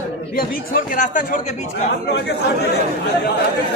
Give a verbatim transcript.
भैया बीच छोड़ के, रास्ता छोड़ के बीच का